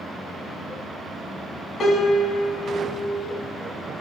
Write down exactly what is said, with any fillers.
(no speech)